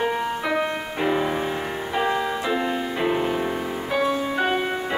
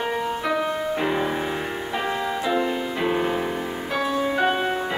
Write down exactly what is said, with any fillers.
(no speech)